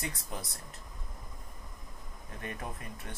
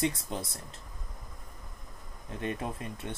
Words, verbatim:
six percent. The rate of interest